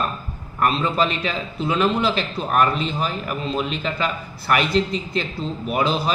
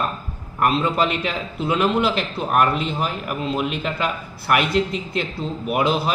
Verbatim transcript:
আম্রপালিটা তুলনামূলক একটু আর্লি হয় এবং মল্লিকাটা সাইজের দিক দিয়ে একটু বড় হয়।